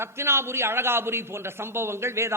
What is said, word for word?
அஸ்தினாபுரி, அழகாபுரி போன்ற சம்பவங்கள் வேதா